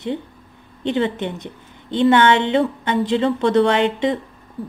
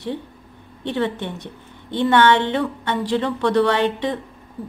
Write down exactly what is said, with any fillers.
ഇരുപത്തിയഞ്ച്. ഈ നാലിലും അഞ്ചിലും പൊതുവായിട്ട്